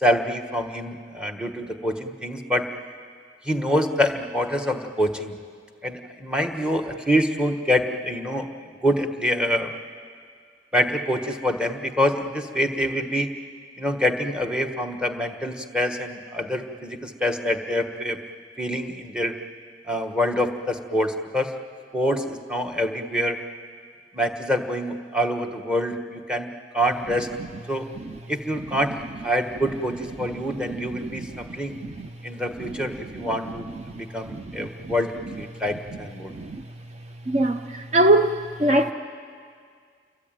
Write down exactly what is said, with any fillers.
salary from him uh, due to the coaching things, but he knows the importance of the coaching. And in my view, athletes should get you know good uh, better coaches for them, because in this way they will be you know getting away from the mental stress and other physical stress that they are fe- feeling in their uh, world of the sports, because sports is now everywhere. Matches are going all over the world. You can can't rest. So if you can't hire good coaches for you, then you will be suffering in the future if you want to become a world athlete like Usain Bolt. Yeah, I would like